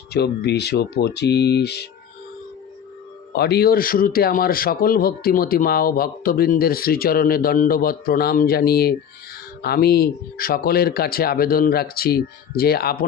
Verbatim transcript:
চব্বিশ ও পঁচিশ। অডিওর শুরুতে আমার সকল ভক্তিমতী মা ও ভক্তবৃন্দের শ্রীচরণে দণ্ডবৎ প্রণাম জানিয়ে আমি সকলের কাছে আবেদন রাখছি যে আপন